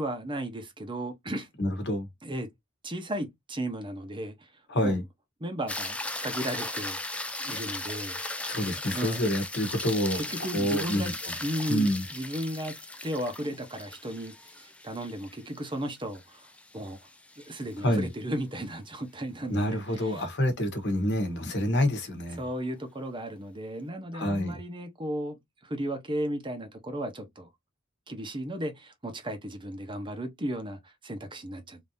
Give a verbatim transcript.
はないですけど、なるほど。ええ、小さいチームなので、もはい。うメンバーが限られているので、そうですね、それぞれやってることを結局こ自分がう見るとううん、ん。自分が手を溢れたから人に頼んでも結局その人もうすでにはい。溢れてるみたいな状態なのなるで、ほど、溢れてるとこにね、乗せれないですよね。そういうところがあるので、なのであはい。んまりね、こう振り分けみたいなところはちょっと厳しいので、持ち帰って自分で頑張るっていうような選択肢になっちゃう